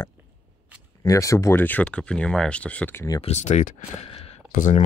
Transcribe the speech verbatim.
я все более четко понимаю, что все-таки мне предстоит позаниматься